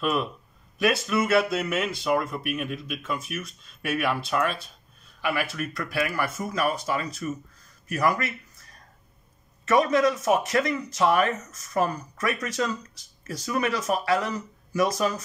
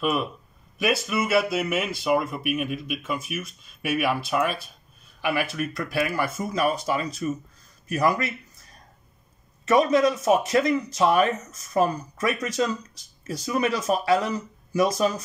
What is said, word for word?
Huh. Let's look at the men. Sorry for being a little bit confused. Maybe I'm tired. I'm actually preparing my food now, starting to be hungry. Gold medal for Kevin Tighe from Great Britain. Silver medal for Alan Nelson